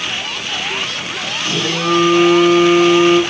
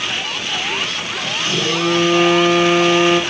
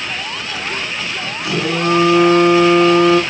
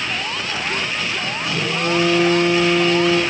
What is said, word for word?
(no speech)